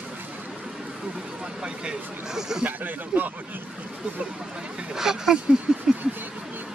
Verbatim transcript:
มันไปเทจ่ายเลยต้องรอ